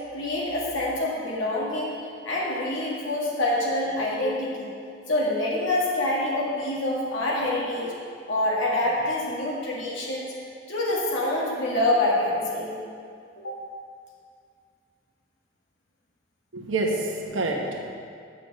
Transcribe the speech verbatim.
create a sense of belonging and reinforce cultural identity. So, letting us carry a piece of our heritage or adapt these new traditions through the sounds we love, I can say. Yes, correct.